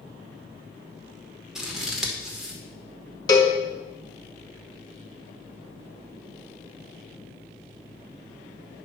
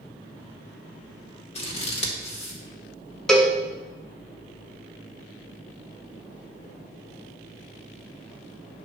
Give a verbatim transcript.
(no speech)